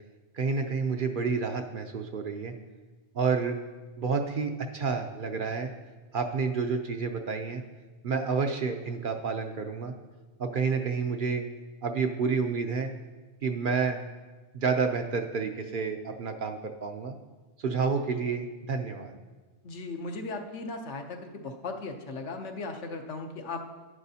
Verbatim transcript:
कहीं न कहीं मुझे बड़ी राहत महसूस हो रही है और बहुत ही अच्छा लग रहा है। आपने जो-जो चीज़ें बताई हैं, मैं अवश्य इनका पालन करूँगा और कहीं न कहीं मुझे अब ये पूरी उम्मीद है कि मैं ज़्यादा बेहतर तरीके से अपना काम कर पाऊँगा। सुझावों के लिए धन्यवाद। जी, मुझे भी आपकी ना सहायता करके बहुत ही अच्छा लगा। मैं भी आशा करता हूँ कि आप